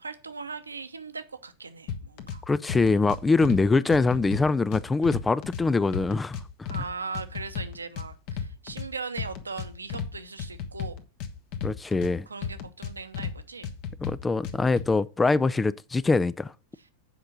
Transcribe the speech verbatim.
활동을 하기 힘들 것 같긴 해. 뭔가. 그렇지. 막 이름 네 글자인 사람들 이 사람들은 그냥 전국에서 바로 특정되거든. 아, 그래서 이제 막 신변에 어떤 위협도 있을 수 있고 그렇지. 그런 게 걱정된다 이거지? 이것도 아예 또 프라이버시를 또 지켜야 되니까.